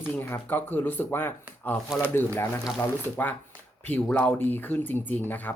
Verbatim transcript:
จริงครับก็คือรู้สึกว่าเอ่อพอเราดื่มแล้วนะครับเรารู้สึกว่าผิวเราดีขึ้นจริงๆนะครับ